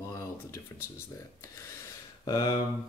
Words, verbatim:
mild differences there. Um,